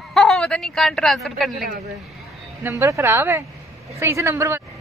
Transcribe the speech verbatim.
पता नहीं कहाँ ट्रांसफर करने लगे। नंबर खराब है, सही से नंबर